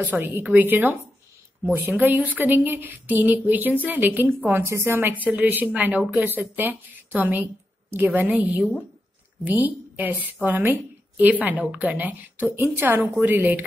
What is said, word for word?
Sorry equation of motion का use करेंगे। तीन इक्वेशन है, लेकिन कौन से से हम एक्सेलरेशन फाइंड आउट कर सकते हैं, तो हमें गिवन है यू वी एस और हमें ए फाइंड आउट करना है। तो इन चारों को रिलेट